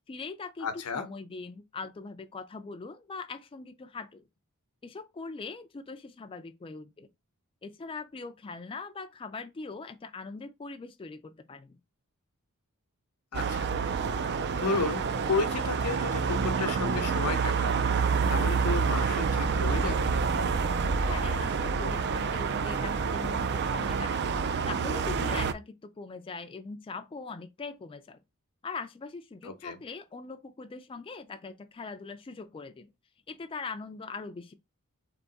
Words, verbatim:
ফিরেই তাকে একটু আচ্ছা। সময় দিন, আলতোভাবে কথা বলুন বা একসঙ্গে একটু হাঁটুন। এসব করলে দ্রুত সে স্বাভাবিক হয়ে উঠবে। এছাড়া প্রিয় খেলনা বা খাবার দিয়েও একটা আনন্দের পরিবেশ তৈরি করতে পারেন। আচ্ছা, ধরুন পরিচিত কেউ যদি কুকুরটার সঙ্গে সময় কাটায়, তাহলে তো মানসিক চাপ কমে যায়। হ্যাঁ, পরিচিত কেউ যদি এরকম কোনো মুহূর্তে থাকে, তাহলে কিন্তু একাকিত্ব কমে যায় এবং চাপও অনেকটাই কমে যায়। আর আশেপাশে সুযোগ ওকে। থাকলে অন্য কুকুরদের সঙ্গে তাকে একটা খেলাধুলার সুযোগ করে দিন। এতে তার আনন্দ আরো বেশি